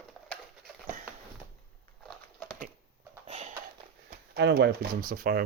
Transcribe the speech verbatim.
I don't know why I put them so far